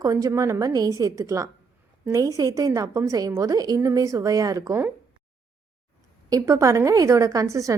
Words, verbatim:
கொஞ்சமாக நம்ம நெய் சேர்த்துக்கலாம். நெய் சேர்த்து இந்த அப்பம் செய்யும்போது இன்னுமே சுவையாக இருக்கும். இப்போ பாருங்கள், இதோட கன்சிஸ்டன்சி